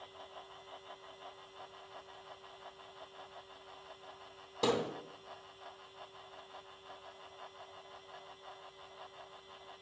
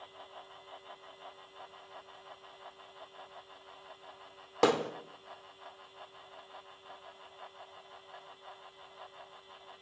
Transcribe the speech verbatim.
(no speech)